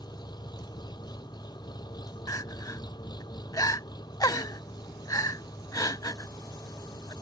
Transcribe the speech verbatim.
(no speech)